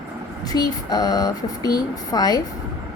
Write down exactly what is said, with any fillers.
three fifty-five